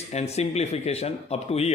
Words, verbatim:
and simplification up to here.